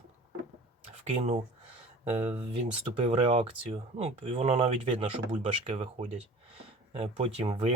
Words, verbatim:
вкинув, він вступив в реакцію. Ну, і воно навіть видно, що бульбашки виходять. Потім ви